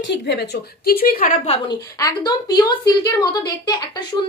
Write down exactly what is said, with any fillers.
ঠিক ভেবেছো, কিছুই খারাপ ভাবনি। একদম পিওর সিল্কের মতো দেখতে একটা সুন্দর